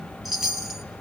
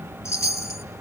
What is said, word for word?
(no speech)